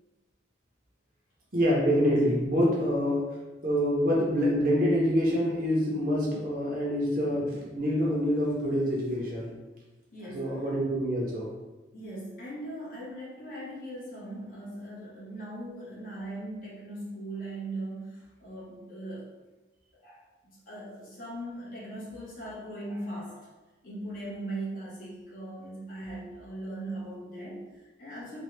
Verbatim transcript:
Yeah, definitely. Both, uh, uh, but bl- blended education is must, uh, and it's a need need of today's education. Yes. So, according to me, also. Yes, and uh, I would like to add here some uh, s- uh, now Narayan Techno School and uh, uh, uh, uh, some techno schools are growing fast in Pune, Mumbai, Nasik. Uh, means I had uh, learned about that, and also